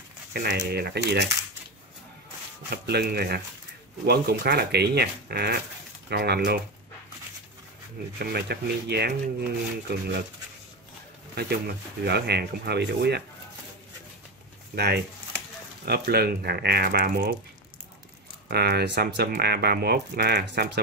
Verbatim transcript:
Cái này là cái gì đây? Thắt lưng này hả? Quấn cũng khá là kỹ nha. Đó, ngon lành luôn. Trong này chắc miếng dán cường lực. Nói chung là gỡ hàng cũng hơi bị đuối á. Đây, ốp lưng thằng A ba mươi mốt, à, Samsung A ba mươi mốt, à, Samsung